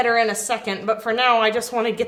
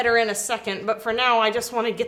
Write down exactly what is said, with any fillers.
in a second, but for now I just want to get